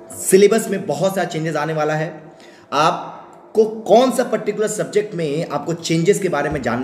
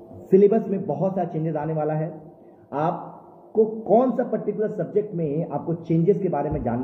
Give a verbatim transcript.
Syllabus में बहुत सारा चेंजेस आने वाला है। आपको कौन सा पर्टिकुलर सब्जेक्ट में आपको चेंजेस के बारे में जानना